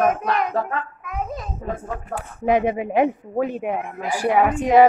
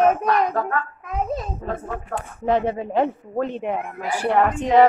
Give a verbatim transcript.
لا دابا العلف هو اللي دايره ماشي عرفتي